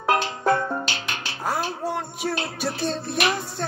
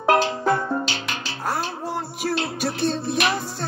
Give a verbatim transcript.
I want you to give yourself